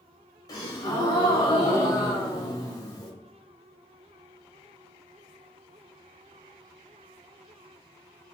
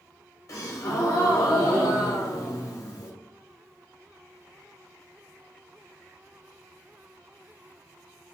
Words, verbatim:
(no speech)